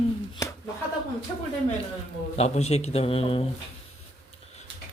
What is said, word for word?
뭐 하다 보면 체벌되면은 뭐 나쁜 새끼들.